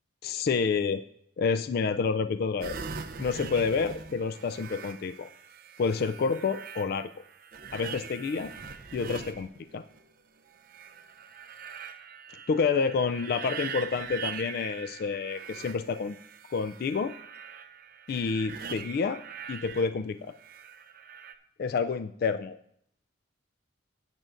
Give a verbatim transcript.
Sí, es, mira, te lo repito otra vez. No se puede ver, pero está siempre contigo. Puede ser corto o largo. A veces te guía y otras te complica. Tú quédate con la parte importante también es eh, que siempre está con, contigo y te guía y te puede complicar. Es algo interno.